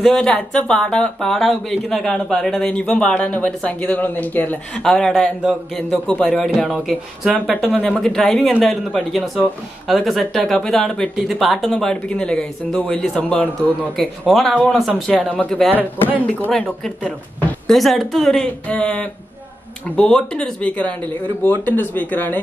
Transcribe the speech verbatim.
ഇതുവരെ അച്ഛൻ പാടാ പാടാൻ ഉപയോഗിക്കുന്നൊക്കെയാണ് പറയണത്. ഇനിയിപ്പം പാടാൻ പറ്റിയ സംഗീതങ്ങളൊന്നും എനിക്കറിയില്ല. അവരവിടെ എന്തോ എന്തൊക്കെ പരിപാടിയിലാണ്. ഓക്കെ, സോ ഞാൻ പെട്ടെന്ന് നമുക്ക് ഡ്രൈവിംഗ് എന്തായാലും ഒന്ന് പഠിക്കണം. സോ അതൊക്കെ സെറ്റാക്കാം. അപ്പോൾ ഇതാണ് പെട്ടി. ഇത് പാട്ടൊന്നും പഠിപ്പിക്കുന്നില്ല ഗൈസ്, എന്തോ വലിയ സംഭവമാണ് തോന്നുന്നു. ഓക്കെ, ഓൺ ആവണം സംശയമാണ്. നമുക്ക് വേറെ കുറേ ഉണ്ട് കുറേ ഉണ്ട് ഒക്കെ എടുത്തരോ ഗൈസ്. അടുത്തതൊരു ബോട്ടിൻ്റെ ഒരു സ്പീക്കറാണില്ലേ, ഒരു ബോട്ടിൻ്റെ സ്പീക്കറാണ്.